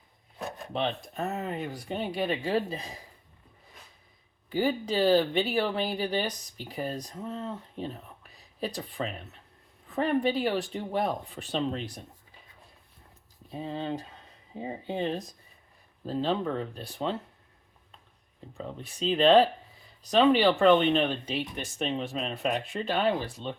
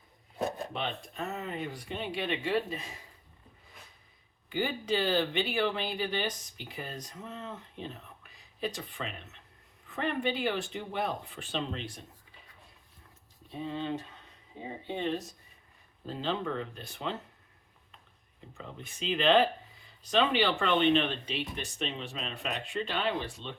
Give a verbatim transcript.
But I was going to get a good, good uh, video made of this because, well, you know, it's a Fram. Fram videos do well for some reason. And here is the number of this one. You can probably see that. Somebody will probably know the date this thing was manufactured. I was look